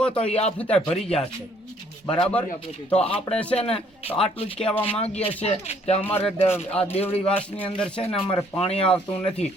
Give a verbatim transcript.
તો એ આફતે ભરી જશે બરાબર. તો આપણે છે ને તો આટલું જ કહેવા માંગીએ છીએ કે અમારે આ દેવળીવાસની અંદર છે ને અમારે પાણી આવતું નથી.